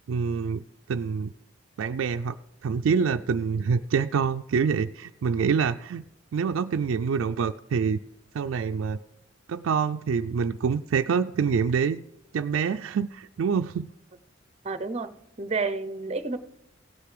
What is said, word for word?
Ừm, tình bạn bè hoặc thậm chí là tình cha con, kiểu vậy. Mình nghĩ là nếu mà có kinh nghiệm nuôi động vật thì sau này mà có con thì mình cũng sẽ có kinh nghiệm để chăm bé, đúng hông? Ờ, đúng rồi. Về lợi ích của nó